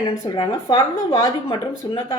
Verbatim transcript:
என்னன்னு சொல்றாங்க, ஃபர்து வாஜிப் மற்றும் சுன்னத்தான